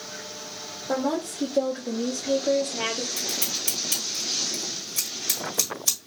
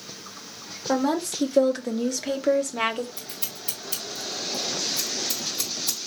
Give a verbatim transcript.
For months he filled the newspapers, magazines,